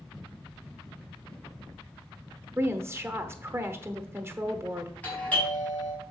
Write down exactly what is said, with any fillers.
Brian's shots crashed into the control board.